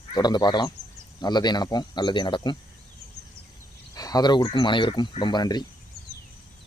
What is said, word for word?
தொடர்ந்து பார்க்கலாம். நல்லதே நினைப்போம், நல்லதே நடக்கும். ஆதரவு கொடுக்கும் அனைவருக்கும் ரொம்ப நன்றி.